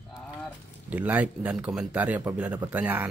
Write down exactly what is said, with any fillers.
Di like dan komentari apabila ada pertanyaan.